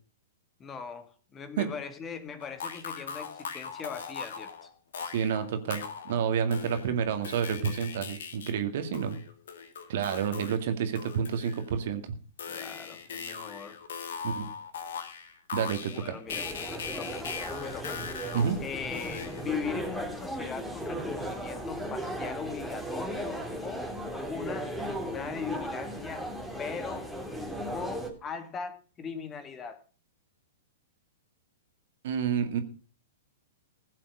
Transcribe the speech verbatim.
No, me, me parece, me parece que sería una existencia vacía, ¿cierto? Sí, no, total. No, obviamente la primera vamos a ver el porcentaje. Increíble, si no. Claro, el ochenta y siete punto cinco por ciento. Claro, es mejor. Ujú. Dale, te Bueno, toca. mira, te toca, me toca. Ujú. Eh, ¿vivir en una sociedad con reconocimiento facial obligatorio, una sin nada de vigilancia, pero con alta criminalidad? Mm,